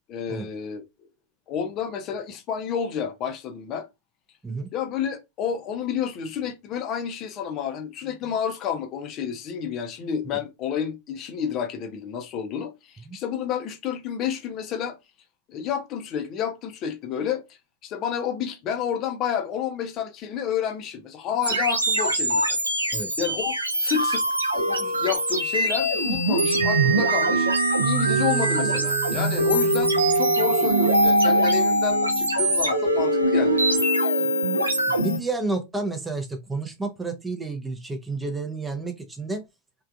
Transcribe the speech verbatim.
Ee, onda mesela İspanyolca başladım ben. Hı hı. Ya böyle o, onu biliyorsunuz sürekli böyle aynı şey sana maruz. Hani sürekli maruz kalmak onun şeyde sizin gibi yani. Şimdi ben olayın şimdi idrak edebildim nasıl olduğunu. İşte bunu ben üç dört gün beş gün mesela yaptım sürekli yaptım sürekli böyle. İşte bana o bir, ben oradan bayağı on on beş tane kelime öğrenmişim. Mesela hala aklımda o kelimeler. Evet. Yani o sık sık yaptığım şeyler unutmamışım, aklımda kalmış. İngilizce olmadı mesela. Yani o yüzden çok doğru söylüyorsun. Yani kendi deneyimimden çıktığım zaman çok mantıklı geldi. Bir diğer nokta mesela işte konuşma pratiğiyle ilgili çekincelerini yenmek için de